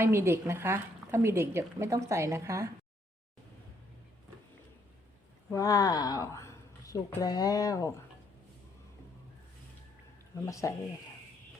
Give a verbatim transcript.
ไม่มีเด็กนะคะถ้ามีเด็กจะไม่ต้องใส่นะคะว้าวสุกแล้วเรามาใส่เลย